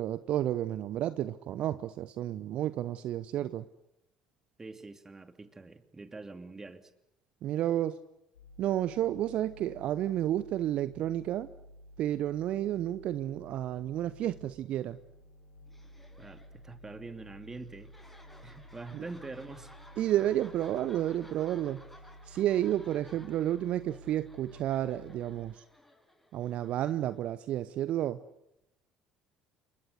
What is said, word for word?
Todos los que me nombraste los conozco, o sea, son muy conocidos, ¿cierto? Sí, sí, son artistas de, de talla mundiales. Mira vos. No, yo, vos sabés que a mí me gusta la electrónica, pero no he ido nunca a, ningú- a ninguna fiesta siquiera. Ah, te estás perdiendo un ambiente bastante hermoso. Y debería probarlo, debería probarlo. Sí he ido, por ejemplo, la última vez que fui a escuchar, digamos, a una banda, por así decirlo,